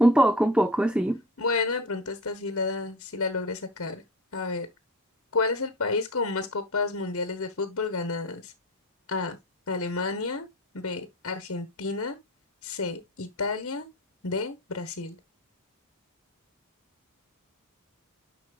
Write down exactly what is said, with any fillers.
Un poco, un poco, sí. Bueno, de pronto esta sí la, sí la logré sacar. A ver, ¿cuál es el país con más copas mundiales de fútbol ganadas? A, Alemania, B, Argentina, C, Italia, D, Brasil.